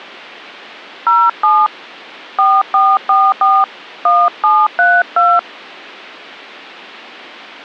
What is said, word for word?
(no speech)